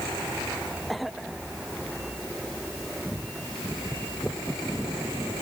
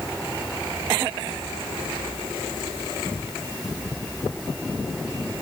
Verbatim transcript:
(no speech)